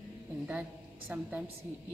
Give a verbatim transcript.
and that sometimes he